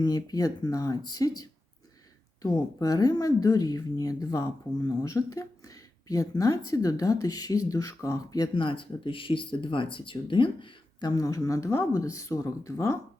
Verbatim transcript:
п'ятнадцять, то периметр дорівнює два помножити, п'ятнадцять додати шість в дужках. п'ятнадцять додати шість – це двадцять один, там множимо на два, буде сорок два